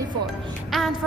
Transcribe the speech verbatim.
for. And for